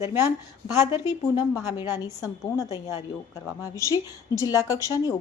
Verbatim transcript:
દરમિયાન ભાદરવી પૂનમ મહામેળાની સંપૂર્ણ તૈયારીઓ કરવામાં આવી છે. જિલ્લા કક્ષાની